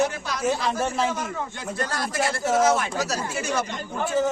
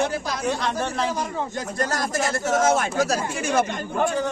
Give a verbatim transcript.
under nineteen म्हणजे